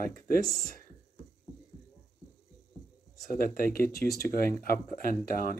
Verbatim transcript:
like this, so that they get used to going up and down